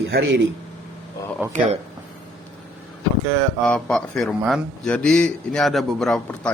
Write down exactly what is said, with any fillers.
hari ini. Oh, Oke, okay. ya. Oke okay, uh, Pak Firman. Jadi ini ada beberapa pertanyaan.